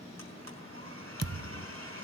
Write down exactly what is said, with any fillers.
(no speech)